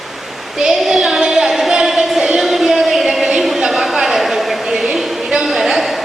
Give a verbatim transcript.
தேர்தல் ஆணைய அதிகாரிகள் செல்ல முடியாத இடங்களில் உள்ள வாக்காளர்கள் பட்டியலில் இடம்பெற